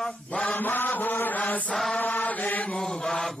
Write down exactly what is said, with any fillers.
Vamos a borrar, sabemos,